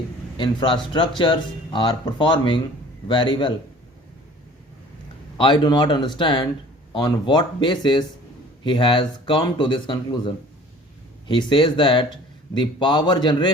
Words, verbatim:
infrastructures are performing very well. I do not understand on what basis he has come to this conclusion. He says that the power generation